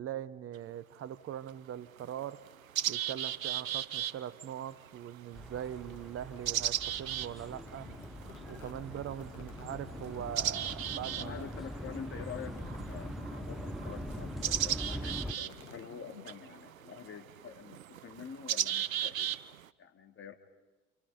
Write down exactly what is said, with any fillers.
نلاقي ان اتحاد الكرة نزل قرار بيتكلم فيه عن خصم الثلاث نقط وان ازاي الاهلي هيتخصم له ولا لا، وكمان بيراميدز مش عارف هو بعد ما عمل ثلاث نقط ايه رايك؟ هل هو اصلا يعني الاهلي يستحق انه يتخصم منه ولا ما يستحقش؟ يعني انت ايه رايك؟